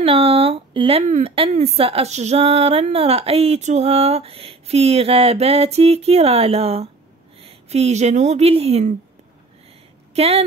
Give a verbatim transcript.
أنا لم أنس أشجارا رأيتها في غابات كيرالا في جنوب الهند. كان